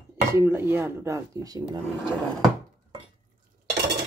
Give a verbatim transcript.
शिमला ये आलू डालती हूँ, शिमला मिर्च डाल